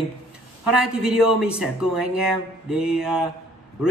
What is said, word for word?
Hôm nay thì video mình sẽ cùng anh em đi uh,